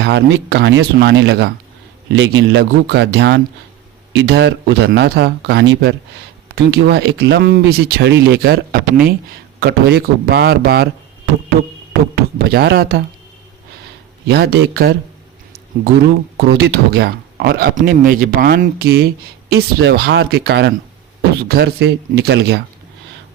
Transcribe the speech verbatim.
धार्मिक कहानियाँ सुनाने लगा, लेकिन लघु का ध्यान इधर उधर न था कहानी पर, क्योंकि वह एक लंबी सी छड़ी लेकर अपने कटोरे को बार बार ठुक ठुक ठुक ठुक बजा रहा था। यह देखकर गुरु क्रोधित हो गया और अपने मेजबान के इस व्यवहार के कारण उस घर से निकल गया।